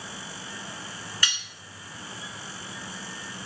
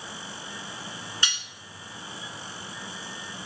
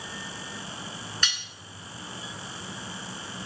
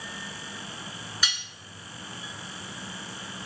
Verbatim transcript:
(no speech)